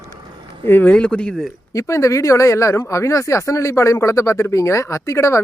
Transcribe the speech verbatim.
வெளியில் குதிக்குது. இப்போ இந்த வீடியோவில் எல்லாரும் அவினாசி அசனலிபாளையம் குளத்தை பார்த்துருப்பீங்க. அத்திக்கடவு